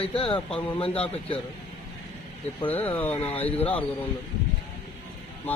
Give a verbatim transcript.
అయితే పదమూడు మంది దాకా వచ్చారు. ఇప్పుడు ఐదుగురు ఆరుగురు ఉన్నారు.